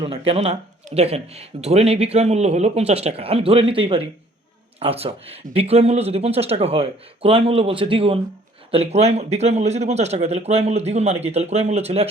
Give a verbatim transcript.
না, কেননা দেখেন ধরে নেই বিক্রয় মূল্য হলো পঞ্চাশ টাকা, আমি ধরে নিতেই পারি। আচ্ছা, বিক্রয় মূল্য যদি পঞ্চাশ টাকা হয়, ক্রয় মূল্য বলছে দ্বিগুণ, তাহলে ক্রয় বিক্রয় মূল্য যদি পঞ্চাশ টাকা হয় তাহলে ক্রয় মূল্য দ্বিগুণ মানে কি? তাহলে ক্রয় মূল্য ছিল